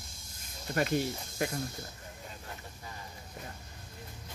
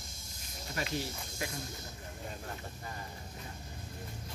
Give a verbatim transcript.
Kita di pegang.